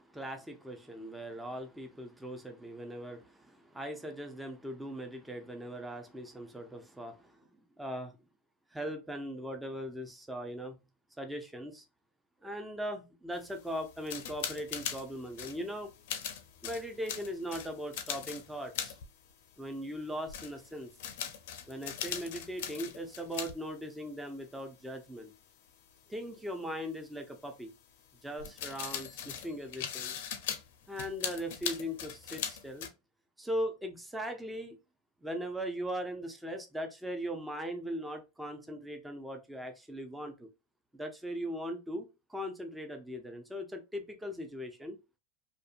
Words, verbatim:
classic question where all people throws at me whenever I suggest them to do meditate, whenever ask me some sort of uh, uh, help and whatever this uh, you know suggestions. And uh, that's a cop I mean cooperating problem again. You know, meditation is not about stopping thoughts when you lost in a sense. When I say meditating, it's about noticing them without judgment. Think your mind is like a puppy, just around sniffing everything and uh, refusing to sit still. So, exactly whenever you are in the stress, that's where your mind will not concentrate on what you actually want to. That's where you want to concentrate at the other end. So, it's a typical situation